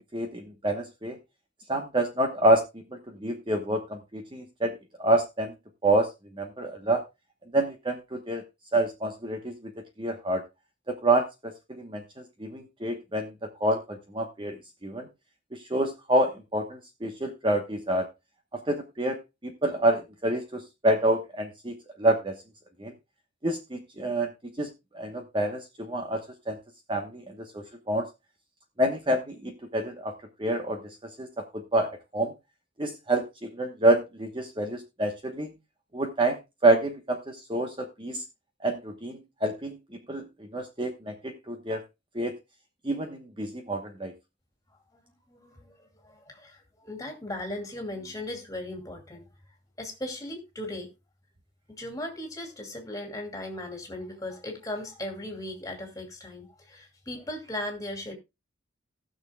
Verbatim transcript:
faith in balanced way. Islam does not ask people to leave their work completely. Instead, it asks them to pause, remember Allah, and then return to their responsibilities with a clear heart. The Quran specifically mentions leaving trade when the call for Jummah prayer is given, which shows how important spiritual priorities are. After the prayer, people are encouraged to spread out and seek Allah blessings again. This teach, uh, teaches you know, balanced Jummah also strengthens family and the social bonds. Many families eat together after prayer or discusses the khutbah at home. This helps children learn religious values naturally. Over time, Friday becomes a source of peace and routine, helping people you know, stay connected to their faith even in busy modern life. That balance you mentioned is very important, especially today. Juma teaches discipline and time management because it comes every week at a fixed time. People plan their schedule